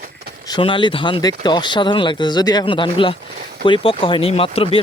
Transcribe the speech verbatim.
সোনালি ধান দেখতে অসাধারণ লাগতেছে, যদিও এখনো ধানগুলা পরিপক্ক হয়নি, মাত্র বের